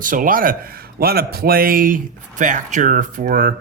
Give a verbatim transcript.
So a lot of, a lot of play factor for